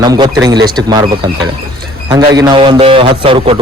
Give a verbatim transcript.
ನಮ್ಗೆ ಗೊತ್ತಿರಂಗಿಲ್ಲ ಎಷ್ಟಕ್ಕೆ ಮಾರ್ಬೇಕಂತೇಳಿ. ಹಾಗಾಗಿ ನಾವು ಒಂದು ಹತ್ತು ಸಾವಿರ ಕೊಟ್ಟು